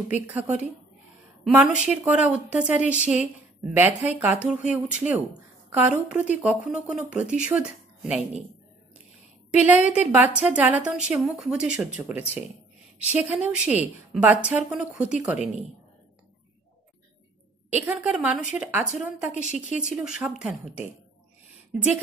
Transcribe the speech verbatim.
উপেক্ষা করে? মানুষের করা অত্যাচারে সে ব্যথায় কাতর হয়ে উঠলেও কারো প্রতি কখনো কোনো প্রতিশোধ নেয়নি। পেলায়েতের বাচ্চার জ্বালাতন সে মুখ বুজে সহ্য করেছে, সেখানেও সে বাচ্চার কোনো ক্ষতি করেনি। এখানকার মানুষের আচরণ তাকে শিখিয়েছিল সাবধান হতে। যেখানে